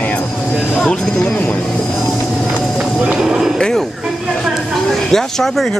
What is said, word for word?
Damn. Who did you get the lemon with? Ew. They have strawberry here.